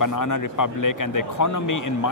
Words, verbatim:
Banana Republic and the economy in